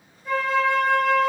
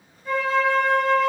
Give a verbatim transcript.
(no speech)